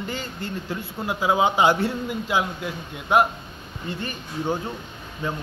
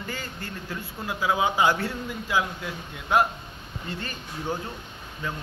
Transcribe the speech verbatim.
దీన్ని తెలుసుకున్న తర్వాత అభినందించాలనే ఉద్దేశం చేత ఇది ఈరోజు మేము